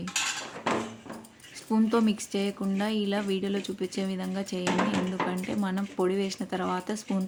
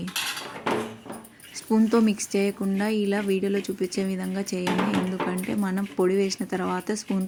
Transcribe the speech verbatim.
స్పూన్తో మిక్స్ చేయకుండా ఇలా వీడియోలో చూపించే విధంగా చేయండి. ఎందుకంటే మనం పొడి వేసిన తర్వాత స్పూన్